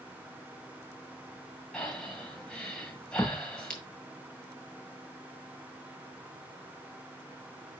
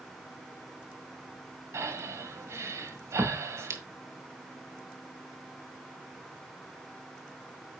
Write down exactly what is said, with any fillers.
(no speech)